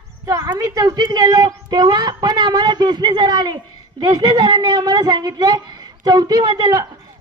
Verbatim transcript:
तर आम्ही चौथीत गेलो तेव्हा पण आम्हाला देसले सर आले. देसले सरांनी आम्हाला सांगितले चौथीमध्ये